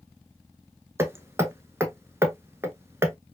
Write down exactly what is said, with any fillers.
(no speech)